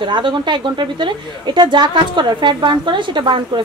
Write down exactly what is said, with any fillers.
আধা ঘন্টা এক ঘন্টার ভিতরে এটা যা কাজ করার ফ্যাট বার্ন করে সেটা বার্ন করে